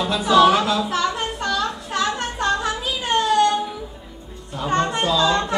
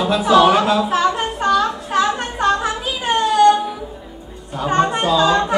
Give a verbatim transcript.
สามพันสองนะครับสามพันสองสามพันสองครั้งที่หนึ่งสามพันสอง